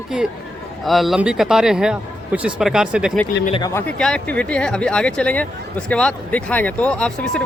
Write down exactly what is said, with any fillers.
कि लंबी कतारें हैं, कुछ इस प्रकार से देखने के लिए मिलेगा। बाकी क्या एक्टिविटी है अभी आगे चलेंगे, उसके बाद दिखाएंगे। तो आप सभी से